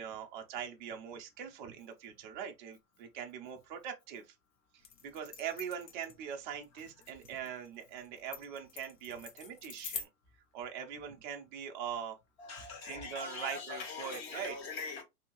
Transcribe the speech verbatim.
uh, a child be a more skillful in the future, right? Uh, we can be more productive, because everyone can be a scientist, and and, and everyone can be a mathematician, or everyone can be a singer, writer, poet, right?